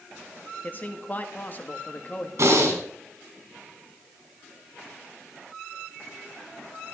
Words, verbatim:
It seemed quite possible for the coexistence.